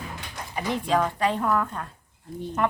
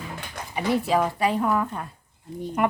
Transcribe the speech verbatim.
อันนี้จะเอาใส่ห่อค่ะห่อ